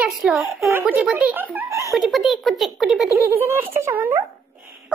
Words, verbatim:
আসলো কুটিপতি কুটিপতি কুটিপতি কি জানি আসছে সম্বন্ধ